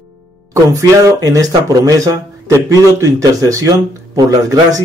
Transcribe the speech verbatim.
Confiado en esta promesa, te pido tu intercesión por las gracias